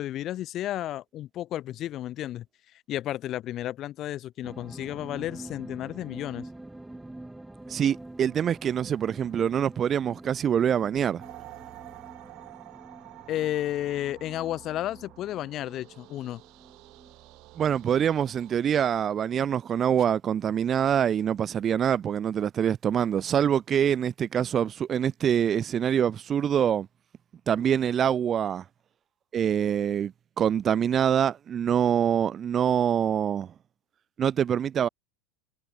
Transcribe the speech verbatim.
vivir así sea un poco al principio, ¿me entiendes? Y aparte, la primera planta de eso, quien lo consiga va a valer centenares de millones. Sí, el tema es que, no sé, por ejemplo, no nos podríamos casi volver a bañar. Eh, en agua salada se puede bañar, de hecho, uno. Bueno, podríamos en teoría bañarnos con agua contaminada y no pasaría nada porque no te la estarías tomando. Salvo que en este caso, en este escenario absurdo, también el agua eh, contaminada no, no, no te permita